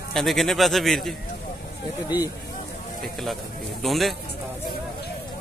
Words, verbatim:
कहते किन्ने पैसे वीर जी? एक दी एक लाख दोंदे।